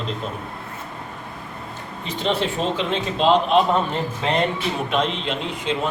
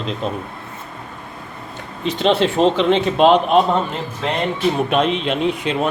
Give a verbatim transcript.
देता हूँ। इस तरह से शो करने के बाद अब हमने बैन की मोटाई यानी शेरवानी